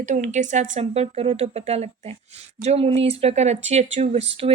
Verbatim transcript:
तो उनके साथ संपर्क करो तो पता लगता है। जो मुनि इस प्रकार अच्छी अच्छी वस्तुएं